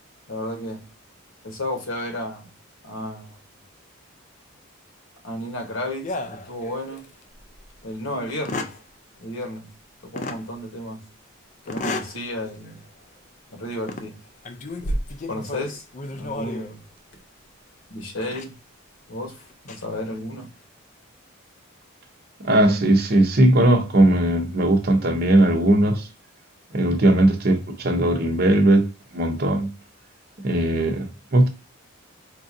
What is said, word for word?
La verdad que el sábado fui a ver a, a, a Nina Kravitz, yeah. Estuvo bueno. El, no, el viernes, el viernes. Tocó un montón de temas que no conocía y me re divertí. ¿Conoces? Uy, there's no audio. D J, vos, ¿vas a ver alguno? Ah, sí, sí, sí, conozco, me, me gustan también algunos. Eh, últimamente estoy escuchando Green Velvet un montón. Eh,